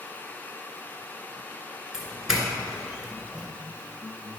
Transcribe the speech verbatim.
(no speech)